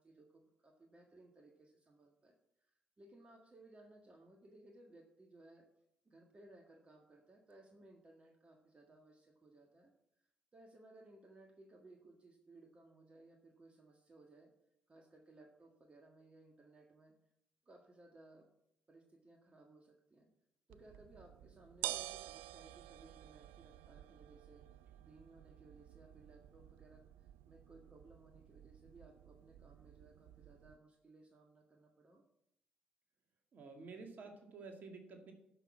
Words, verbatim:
चीज़ों को काफ़ी बेहतरीन तरीके से सँभाल पाए। लेकिन मैं आपसे ये भी जानना चाहूँगा कि देखिए जब व्यक्ति जो है घर पे रहकर काम करता है, तो ऐसे में इंटरनेट काफ़ी ज़्यादा आवश्यक हो जाता है। तो ऐसे में अगर इंटरनेट की कभी कुछ स्पीड कम हो जाए या फिर कोई समस्या हो जाए, ख़ास करके लैपटॉप वग़ैरह में या इंटरनेट में, काफ़ी ज़्यादा परिस्थितियाँ ख़राब हो सकती हैं। तो क्या कभी आपके सामने भी ऐसी समस्या आई कि कभी इंटरनेट की रफ़्तार की वज़ह से, धीमी होने की वज़ह से या फिर लैपटॉप वग़ैरह में कोई प्रॉब्लम होने की वज़ह से भी आपको अपने काम में जो है काफ़ी ज़्यादा मुश्किलें सामना करना पड़ा हो? अ, मेरे साथ तो ऐसी दिक्कत नहीं